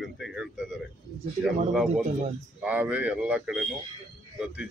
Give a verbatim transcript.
ಅಂತ ಹೇಳ್ತಾ ಇದ್ದಾರೆ. ಎಲ್ಲ ಒಂದು ನಾವೇ ಎಲ್ಲ ಕಡೆನೂ ಪ್ರತಿ